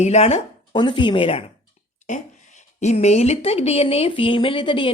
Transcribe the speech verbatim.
മെയിലാണ്, ഒന്ന് ഫീമെയിലാണ്. ഈ മെയിലത്തെ D N എയും ഫീമെയിലത്തെ ഡി എൻ